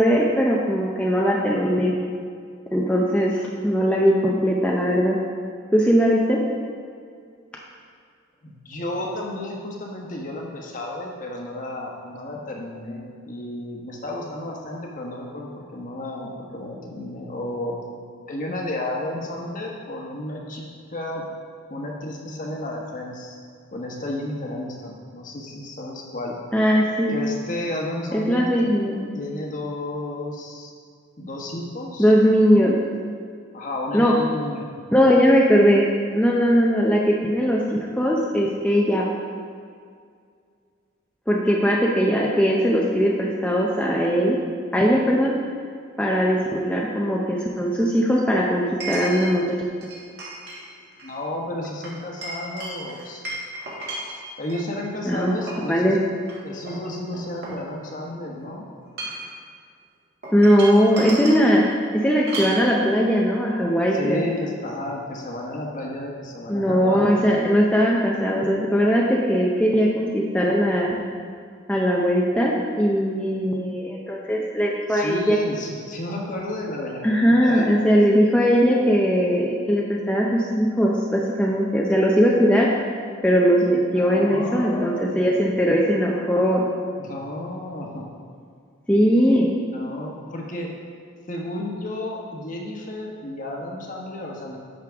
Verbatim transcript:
pero como que no la terminé. Entonces, no la vi completa, la verdad. ¿Tú sí la viste? Yo también, justamente, yo la empecé a ver, pero no la, no la terminé. Y me estaba gustando bastante, pero no me acuerdo por qué no la, por qué no la terminé. O hay una de Adam Sandler con una chica, una actriz que sale en la de Friends, con esta Jennifer Aniston. No sé si sabes cuál. Ah, sí. Que este Adam Es la Sandler de tiene dos, dos hijos. dos niños. Ajá, una niña y un No, niño. no, ya me acordé. No, no, no, no. La que tiene los hijos es ella. Porque acuérdate que ella, que él se los pide prestados a él, a ella, perdón, para disimular como que son sus hijos para conquistar a una mujer. No, pero si son casados. Ellos eran Ah, casados, entonces vale. esos dos hijos eran de Adam Sandler, ¿no? No, es en la, es en la que van a la playa, ¿no? A Hawái, Sí, creo. que, es- ajá, que se van a la playa, que se van a No, o Hawái. sea, no estaban casados. Acuérdate que él quería conquistar a la, a la abuelita y entonces le dijo a ella, Sí, sí, sí me acuerdo de la de la ajá, abuelita. o sea, le dijo a ella que, que le prestara a sus hijos, básicamente. O sea, los iba a cuidar, pero los metió en eso, entonces ella se enteró y se enojó. No, Sí, no, porque según yo, Jennifer y Adam Sandler, o sea,